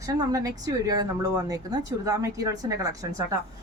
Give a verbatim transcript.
പക്ഷെ നമ്മുടെ നെക്സ്റ്റ് വീഡിയോയിൽ നമ്മൾ വന്നേക്കുന്ന ചുരിദാർ മെറ്റീരിയൽസിന്റെ കളക്ഷൻസ് ആട്ടോ.